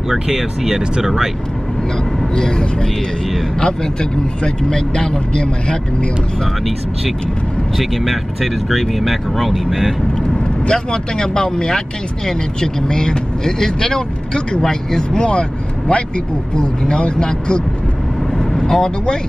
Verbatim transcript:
where K F C at is to the right. No, yeah, that's right. Yeah, yeah. I've been taking them straight to McDonald's, getting my Happy Meal. No, I need some chicken. Chicken, mashed potatoes, gravy, and macaroni, man. That's one thing about me. I can't stand that chicken, man. It, it, they don't cook it right. It's more white people food, you know. It's not cooked all the way.